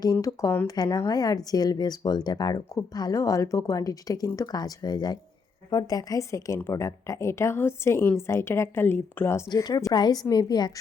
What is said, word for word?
কিন্তু কম ফেনা হয় আর জেল বেস বলতে পারো, খুব ভালো, অল্প কোয়ান্টিটিতে কিন্তু কাজ হয়ে যায়। তারপর দেখাই সেকেন্ড প্রোডাক্টটা। এটা হচ্ছে ইনসাইটের একটা লিপ গ্লস, যেটার প্রাইস মেবি একশো